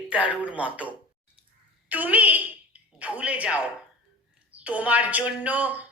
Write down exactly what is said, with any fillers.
তারুর মতো। তুমি ভুলে যাও তোমার জন্য